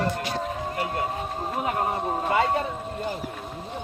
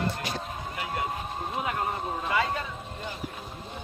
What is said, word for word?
tiger